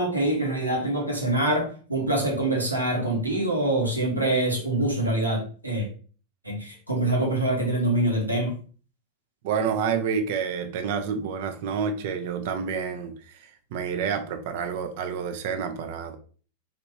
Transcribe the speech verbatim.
Ok, que en realidad tengo que cenar. Un placer conversar contigo. Siempre es un gusto en realidad eh, eh, conversar con personas que tienen dominio del tema. Bueno, Ivy, que tengas buenas noches. Yo también me iré a preparar algo, algo de cena para